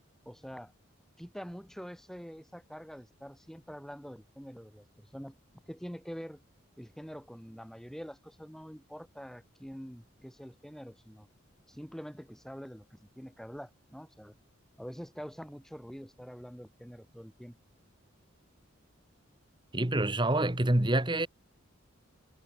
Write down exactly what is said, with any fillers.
O sea, quita mucho ese, esa carga de estar siempre hablando del género de las personas. ¿Qué tiene que ver el género con la mayoría de las cosas? No importa quién, qué es el género, sino simplemente que se hable de lo que se tiene que hablar, ¿no? O sea, a veces causa mucho ruido estar hablando del género todo el tiempo. Sí, pero eso es algo de- que tendría que